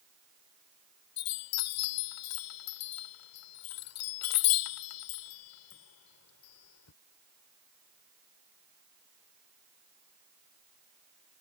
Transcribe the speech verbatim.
(no speech)